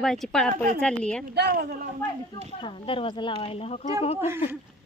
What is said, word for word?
बायची पळापळी चालली आहे. हा दरवाजा लावायला हो का हो का